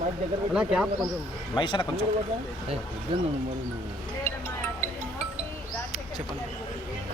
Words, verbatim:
మహేష్ కొంచెం చెప్పండి.